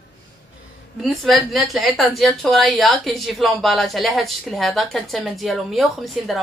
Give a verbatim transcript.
بالنسبه للبنات العطر ديال ثريا كيجي في لومبالاج على هذا الشكل هذا، كان الثمن ديالو مية وخمسين درهم